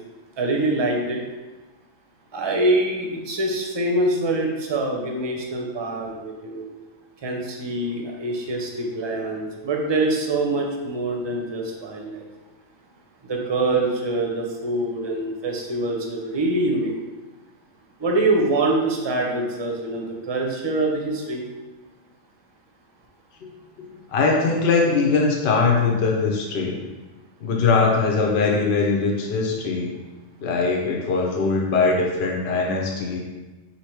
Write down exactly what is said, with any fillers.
I really liked it. I It's just famous for its uh, Gir National Park where you can see Asiatic lions, but there is so much more than just wildlife. The culture, the food, and festivals are really unique. What do you want to start with first? You know, the culture or the history? I think like we can start with the history. Gujarat has a very very rich history. Like it was ruled by different dynasties